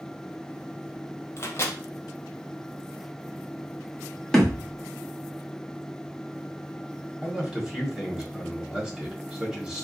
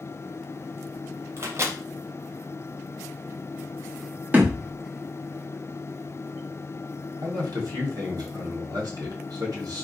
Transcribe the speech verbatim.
I left a few things unmolested, such as